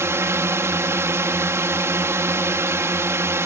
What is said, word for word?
(no speech)